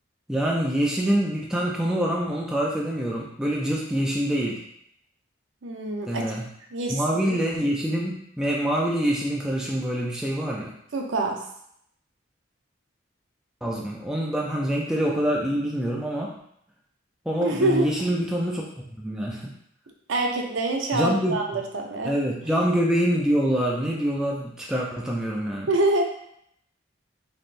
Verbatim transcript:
Yani yeşilin bir tane tonu var ama onu tarif edemiyorum. Böyle cırt yeşil değil. Hımm, Eee, açık yes maviyle yeşilin me maviyle yeşilin karışımı böyle bir şey var ya. Turkuaz. Az mı? Onu ben, hani, renkleri o kadar iyi bilmiyorum ama o yeşilin bir tonunu çok seviyorum yani. Erkeklerin Can gö şanındandır tabii. evet, can göbeği mi diyorlar, ne diyorlar çıkartamıyorum yani.